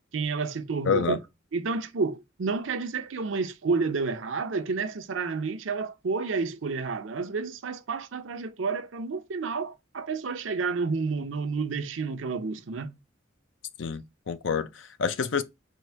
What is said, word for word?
quem ela se tornou. Uhum. Então, tipo, não quer dizer que uma escolha deu errada, que necessariamente ela foi a escolha errada. Às vezes faz parte da trajetória para, no final, a pessoa chegar no rumo, no, no destino que ela busca, né? Sim, concordo. Acho que as pessoas